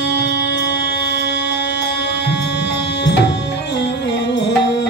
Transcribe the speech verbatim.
(no speech)